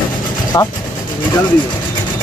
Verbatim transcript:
हाँ